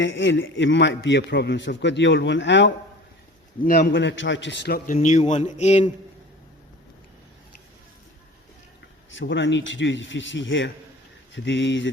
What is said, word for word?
in, it might be a problem. So I've got the old one out. Now I'm going to try to slot the new one in. So what I need to do is, if you see here, so these are